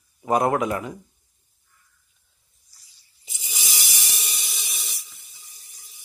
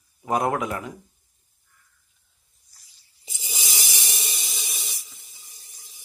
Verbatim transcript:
വറവിടലാണ്.